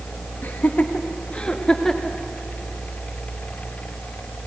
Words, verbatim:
(no speech)